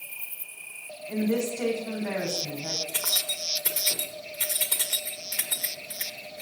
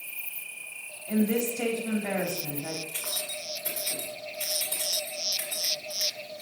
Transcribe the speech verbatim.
In this state of embarrassment, I...